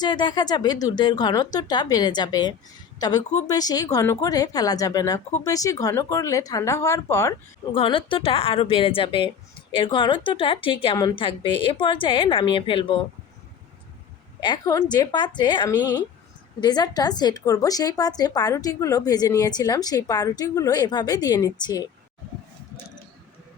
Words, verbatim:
পর্যায়ে দেখা যাবে দুধের ঘনত্বটা বেড়ে যাবে। তবে খুব বেশি ঘন করে ফেলা যাবে না, খুব বেশি ঘন করলে ঠান্ডা হওয়ার পর ঘনত্বটা আরও বেড়ে যাবে। এর ঘনত্বটা ঠিক এমন থাকবে। এ পর্যায়ে নামিয়ে ফেলবো। এখন যে পাত্রে আমি ডেজার্টটা সেট করব সেই পাত্রে পাউরুটিগুলো ভেজে নিয়েছিলাম, সেই পাউরুটিগুলো এভাবে দিয়ে নিচ্ছি।